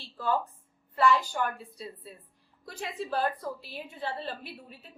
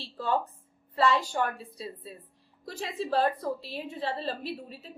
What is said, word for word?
Peacocks fly short distances. कुछ ऐसी birds होती हैं जो ज्यादा लंबी दूरी तक